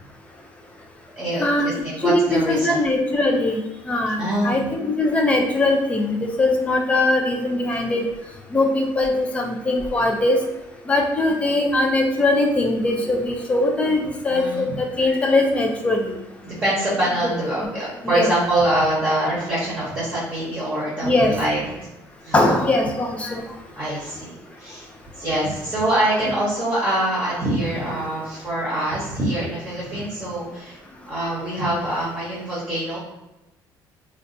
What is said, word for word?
Uh, Uh, just think, what's Actually, the this is a reason? naturally. Uh, I Um, think this is a natural thing. This is not a reason behind it. No people do something for this, but uh, they are naturally think. They should be show the research mm, the change color is naturally. Depends upon uh, the, uh, uh, for Yes, example, uh, the reflection of the sun maybe or the yes, moonlight. yes. Also, I see. Yes, so I can also uh, add here uh, for us here in the Philippines. So uh, we have uh, Mayon volcano.